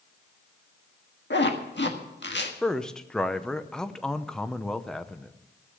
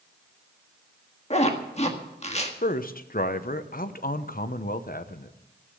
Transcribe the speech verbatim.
First driver out on Commonwealth Avenue.